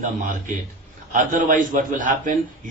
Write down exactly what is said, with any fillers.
the market. Otherwise, what will happen?